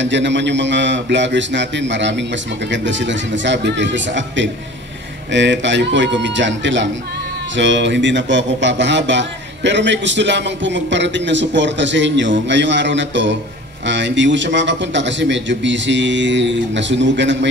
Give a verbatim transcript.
Nandiyan naman yung mga vloggers natin, maraming mas magaganda silang sinasabi kaysa sa atin. Eh, tayo po ay komedyante lang. So, hindi na po ako papahaba. Pero may gusto lamang po magparating na suporta sa inyo. Ngayong araw na to, uh, hindi po siya makakapunta kasi medyo busy, nasunugan ng may